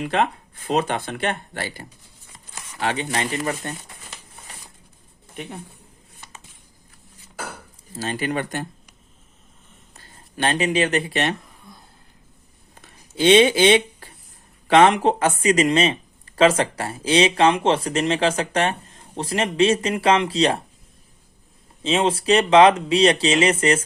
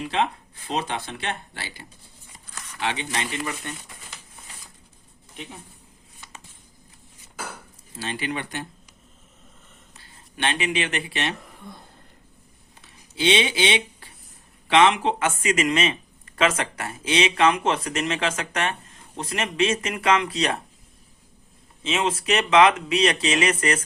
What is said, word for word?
इनका fourth option क्या right है। आगे नाइनटीन बढ़ते हैं, ठीक है, नाइनटीन बढ़ते हैं। नाइनटीन डियर देखिए क्या है, ए एक काम को अस्सी दिन में कर सकता है, ए एक काम को अस्सी दिन में कर सकता है, उसने बीस दिन काम किया, ये उसके बाद बी अकेले शेष